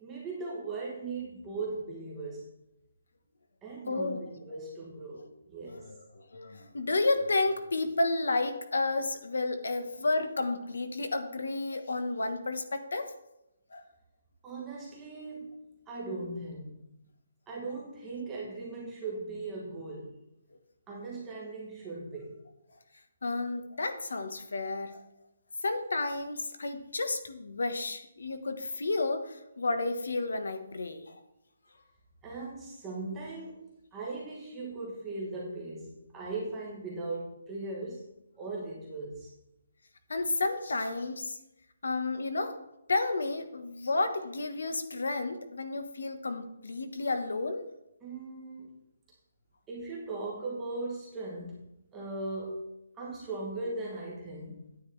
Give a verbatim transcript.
Maybe the world need both believers and Oh. non-believers to grow. Yes. Do you think people like us will ever completely agree on one perspective? Honestly, I don't think. I don't think agreement should be a goal. Understanding should be. Um, that sounds fair. Sometimes I just wish you could feel what I feel when I pray. And sometimes I wish you could feel the peace I find without prayers or rituals. And sometimes, um, you know, tell me what give you strength when you feel completely alone? Mm, if you talk about strength, uh, I'm stronger than I think.